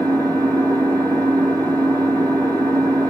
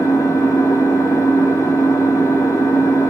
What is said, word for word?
(no speech)